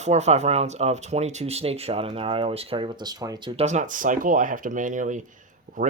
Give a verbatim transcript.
four or five rounds of twenty-two snake shot in there. I always carry with this twenty-two. It does not cycle. I have to manually rip